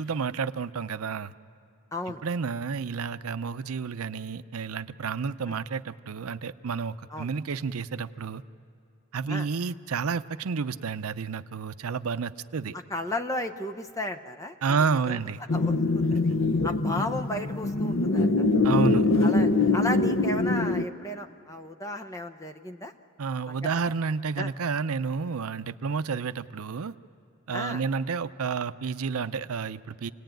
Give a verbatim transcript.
తో మాట్లాడుతూ ఉంటాం కదా! అవును. ఎప్పుడైనా ఇలాగ మూగజీవులు గాని, ఇలాంటి ప్రాణులతో మాట్లాడేటప్పుడు అంటే, మనం ఒక అవును. కమ్యూనికేషన్ చేసేటప్పుడు, అవి ఆ! చాలా ఎఫెక్షన్ చూపిస్తాయండి. అది నాకు చాలా బా నచ్చుతది. ఆ కళ్ళల్లో అయి చూపిస్తాయంటారా? ఆ! అది నిజంగా అవునండి. వస్తుందది. ఆ భావం బయటకొస్తూ ఉంటుందన్నట్టు. అవును. అలా అలా నీకేమైనా ఎప్పుడైనా ఆ ఉదాహరణ ఏమైనా జరిగిందా? ఆ! సంఘటన? ఉదాహరణ అంటే ఆ! గనక నేను ఆహ్, డిప్లొమా చదివేటప్పుడు ఆహ్, ఆ! నేనంటే ఒక పీజీలో అంటే ఆహ్, ఇప్పుడు పీ